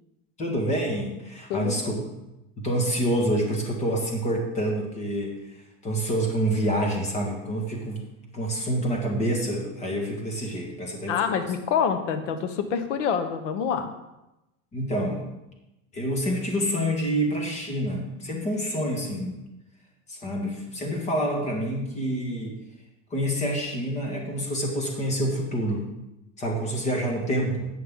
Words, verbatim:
Tudo bem? Ah, Tudo bem. desculpa. Eu tô ansioso hoje, por isso que eu tô assim cortando, porque tô ansioso com viagem, sabe? Quando eu fico com um assunto na cabeça, aí eu fico desse jeito, peço até Ah, mas me desculpas. conta, então tô super curiosa. Vamos lá. Então, eu sempre tive o sonho de ir pra China. Sempre foi um sonho, assim, sabe? Sempre falaram pra mim que conhecer a China é como se você fosse conhecer o futuro, sabe? Como se fosse viajar no tempo.